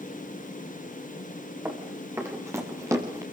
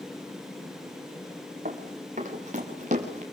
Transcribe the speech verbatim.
(no speech)